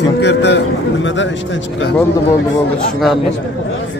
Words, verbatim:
Firmada ishdan chiqqan. Bo'ldi, bo'ldi, bo'ldi, tushunarli.